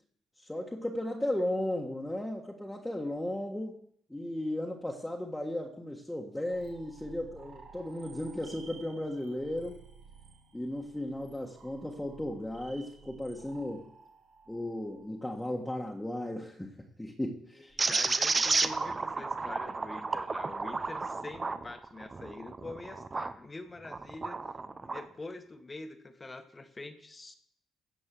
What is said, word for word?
Só que o campeonato é longo, né? O campeonato é longo e ano passado o Bahia começou bem, seria todo mundo dizendo que ia ser o campeão brasileiro e no final das contas faltou gás, ficou parecendo o- um cavalo paraguaio. Já, já escutei muito essa história do Inter já. O Inter sempre bate nessa aí. No começo tá mil maravilhas, e depois do meio do campeonato pra frente